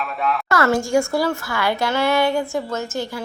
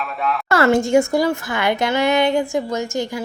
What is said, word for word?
আমি জিজ্ঞেস করলাম ফায়ার কেন হয়ে গেছে, বলছে এখানে